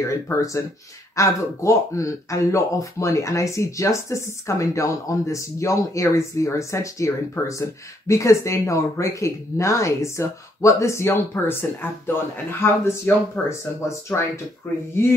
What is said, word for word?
married person have gotten a lot of money, and I see justice is coming down on this young Aries, Leo, or Sagittarian person, because they now recognize what this young person have done and how this young person was trying to create